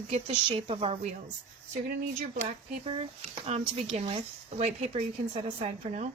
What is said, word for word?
get the shape of our wheels. So you're going to need your black paper um, to begin with. The white paper you can set aside for now.